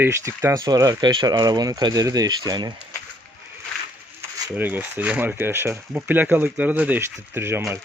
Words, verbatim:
Değiştikten sonra arkadaşlar arabanın kaderi değişti yani. Şöyle göstereyim arkadaşlar. Bu plakalıkları da değiştireceğim arkadaşlar.